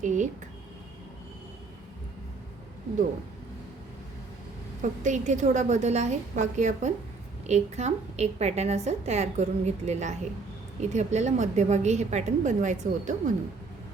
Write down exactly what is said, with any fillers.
एक दोन. फक्त इथे थोडा बदल आहे, बाकी आपण एक खांब एक पॅटर्न असं तयार करून घेतलेलं आहे. इथे आपल्याला मध्यभागी हे पॅटर्न बनवायचं होतं म्हणून.